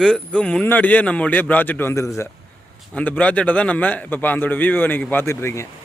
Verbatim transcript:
க்கு முன்னாடியே நம்மளுடைய ப்ராஜெக்ட் வந்துடுது சார். அந்த ப்ராஜெக்டை தான் நம்ம இப்போ அதோட வியூவை நீங்கள் பார்த்துட்டு இருக்கீங்க.